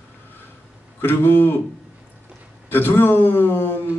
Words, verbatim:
그리고 대통령